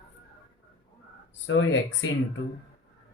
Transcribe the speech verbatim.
So x into